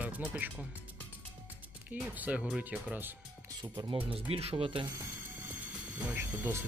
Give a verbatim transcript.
Кнопочку. І все горить якраз супер. Можна збільшувати. Бачите, досить